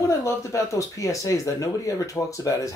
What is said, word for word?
What I loved about those P S As that nobody ever talks about is